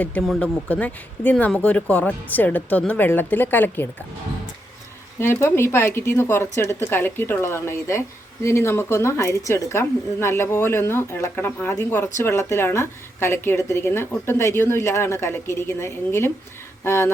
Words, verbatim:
Set മുണ്ടും മുക്കുന്നത്. ഇതിന് നമുക്കൊരു കുറച്ചെടുത്തൊന്ന് വെള്ളത്തിൽ കലക്കിയെടുക്കാം. ഞാനിപ്പം ഈ പാക്കറ്റിൽ നിന്ന് കുറച്ചെടുത്ത് കലക്കിയിട്ടുള്ളതാണ് ഇത്. ഇതിനി നമുക്കൊന്ന് അരിച്ചെടുക്കാം. ഇത് നല്ലപോലെ ഒന്ന് ഇളക്കണം. ആദ്യം കുറച്ച് വെള്ളത്തിലാണ് കലക്കിയെടുത്തിരിക്കുന്നത്. ഒട്ടും തരിയൊന്നും ഇല്ലാതാണ് കലക്കിയിരിക്കുന്നത്. എങ്കിലും